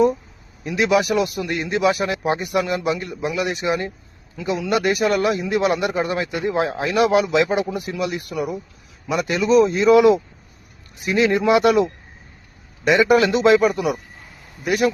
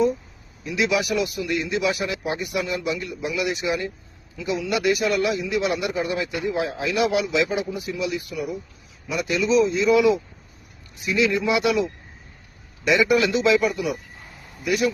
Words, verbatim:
హిందీ భాషలో వస్తుంది. హిందీ భాష అనేది పాకిస్తాన్ కానీ బంగ్లాదేశ్ కానీ ఇంకా ఉన్న దేశాలలో హిందీ వాళ్ళందరికీ అర్థమవుతుంది. అయినా వాళ్ళు భయపడకుండా సినిమాలు తీస్తున్నారు. మన తెలుగు హీరోలు, సినీ నిర్మాతలు, డైరెక్టర్లు ఎందుకు భయపడుతున్నారు? దేశం